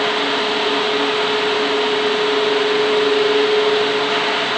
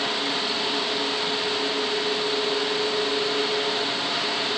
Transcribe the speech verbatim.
(no speech)